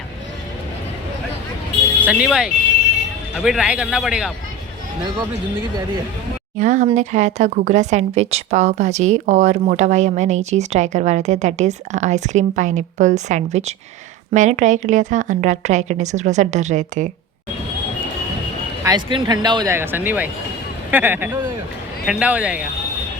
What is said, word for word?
सन्नी भाई अभी ट्राई करना पड़ेगा, मेरे को अपनी ज़िंदगी प्यारी है। यहाँ हमने खाया था घुघरा सैंडविच, पाव भाजी, और मोटा भाई हमें नई चीज़ ट्राई करवा रहे थे, that is ice cream pineapple sandwich. मैंने ट्राई कर लिया था, अनुराग ट्राई करने से थोड़ा सा डर रहे थे। आइसक्रीम ठंडा हो जाएगा सन्नी भाई, ठंडा हो जाएगा, ठंडा हो जाएगा।